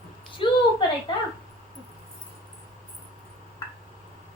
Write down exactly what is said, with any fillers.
Super ಆಯ್ತಾ?